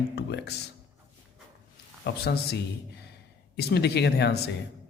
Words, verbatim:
To x. Option C, इसमें देखिएगा ध्यान से,